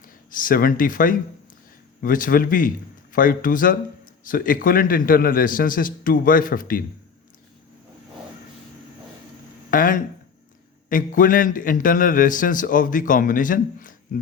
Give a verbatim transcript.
seventy-five, which will be five twos are, so equivalent internal resistance is two by fifteen. And equivalent internal resistance of the combination,